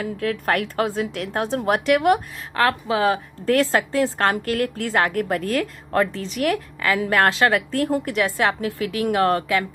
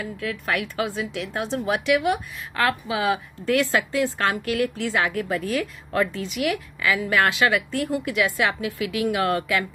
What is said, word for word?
Hundred, five thousand, ten thousand, what ever आप दे सकते हैं इस काम के लिए, प्लीज़ आगे बढ़िए और दीजिए। एंड मैं आशा रखती हूँ कि जैसे आपने फीडिंग कैंप